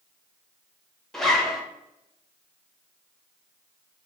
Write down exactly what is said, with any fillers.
(no speech)